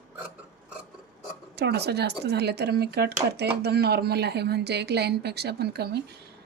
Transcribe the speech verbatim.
थोडंसं जास्त झालं तर मी कट करते. एकदम नॉर्मल आहे, म्हणजे एक लाईनपेक्षा पण कमी.